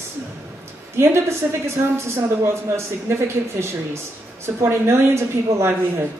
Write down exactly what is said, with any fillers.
The Indo-Pacific is home to some of the world's most significant fisheries, supporting millions of people's livelihood.